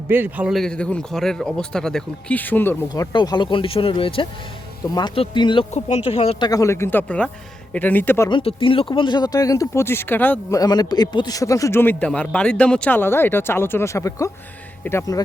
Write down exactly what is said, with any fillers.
বেশ ভালো লেগেছে। দেখুন ঘরের অবস্থাটা দেখুন কি সুন্দর, ঘরটাও ভালো কন্ডিশনে রয়েছে। তো মাত্র তিন লক্ষ পঞ্চাশ হাজার টাকা হলে কিন্তু আপনারা এটা নিতে পারবেন। তো তিন লক্ষ পঞ্চাশ হাজার টাকা কিন্তু পঁচিশ কাঠা মানে এই পঁচিশ শতাংশ জমির দাম, আর বাড়ির দাম হচ্ছে আলাদা, এটা হচ্ছে আলোচনা সাপেক্ষ। এটা আপনারা